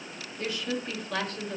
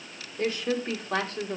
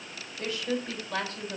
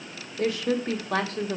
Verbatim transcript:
There should be flashes of